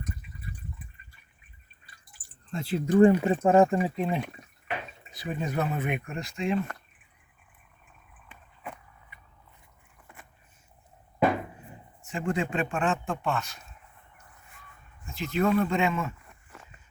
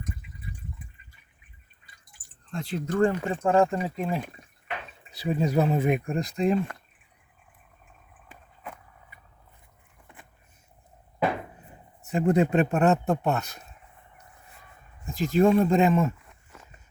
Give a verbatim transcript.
Значить, другим препаратом, який ми сьогодні з вами використаємо, це буде препарат Топаз. Значить, його ми беремо